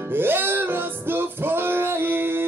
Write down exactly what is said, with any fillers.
El Rastafari.